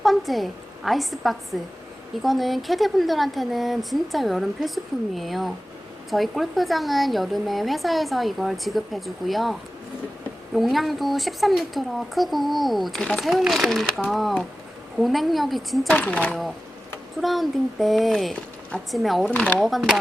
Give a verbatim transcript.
첫 번째, 아이스박스. 이거는 캐디분들한테는 진짜 여름 필수품이에요. 저희 골프장은 여름에 회사에서 이걸 지급해주고요. 용량도 십삼 리터라 크고 제가 사용해보니까 보냉력이 진짜 좋아요. 투라운딩 때 아침에 얼음 넣어간 다음에